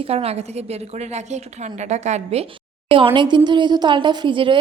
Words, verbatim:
কারণ আগে থেকে বের করে রাখি, একটু ঠান্ডাটা কাটবে। অনেক দিন ধরে তো তালটা ফ্রিজে রয়েছে।